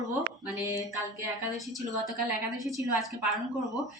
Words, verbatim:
করব, মানে কালকে একাদশী ছিল, গতকাল একাদশী ছিল, আজকে পালন করব।